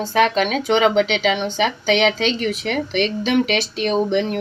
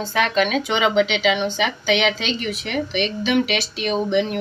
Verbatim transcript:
શાક અને ચોરા બટેટાનું શાક તૈયાર થઈ ગયું છે। તો એકદમ ટેસ્ટી એવું બન્યું।